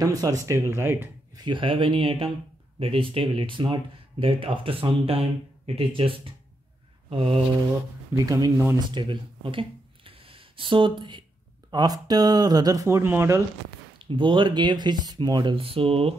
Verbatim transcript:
atoms are stable, right? If you have any atom that is stable, it's not that after some time it is just uh, becoming non-stable. Okay, so after Rutherford model, Bohr gave his model. So